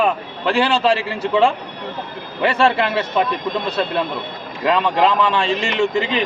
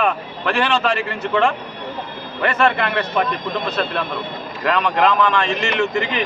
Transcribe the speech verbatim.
పదిహేనో తారీఖు నుంచి కూడా వైఎస్ఆర్ కాంగ్రెస్ పార్టీ కుటుంబ సభ్యులందరూ గ్రామ గ్రామాన ఇల్లు తిరిగి